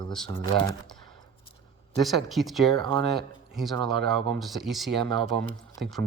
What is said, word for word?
Listen to that. This had Keith Jarrett on it. He's on a lot of albums. It's an E C M album, I think from